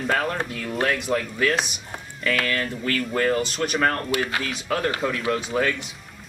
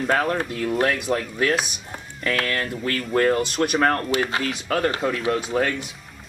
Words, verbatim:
baler, the legs like this, and we will switch them out with these other Cody Rhodes legs.